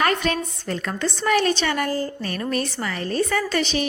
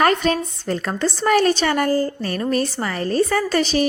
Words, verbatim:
Hi friends, welcome to smiley channel. నేను మీ smiley Santoshi.